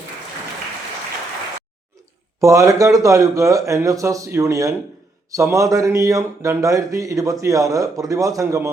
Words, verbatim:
Palakkad taluk N S S union സമാദരണീയം രണ്ടായിരത്തി ഇരുപത്തിയാറ് പ്രതിഭാ സംഗമം